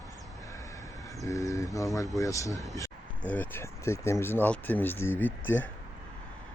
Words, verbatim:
Ee, normal boyasını. Evet, teknemizin alt temizliği bitti.